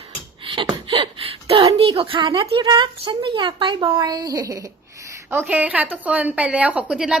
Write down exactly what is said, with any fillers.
เกินดีกว่าขานะที่รักฉันไม่อยากไปบ่อยโอเคค่ะทุกคนไปแล้วขอบคุณที่รับ